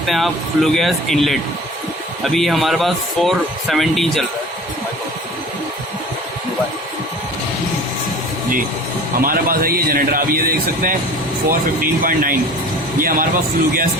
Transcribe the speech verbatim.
हैं आप flue gas inlet, अभी हमारे पास फोर सेवेंटीन चल रहा है जी। हमारे पास है ये जनरेटर, आप ये देख सकते हैं फोर फिफ्टीन पॉइंट नाइन, ये हमारे पास फ्लू गैस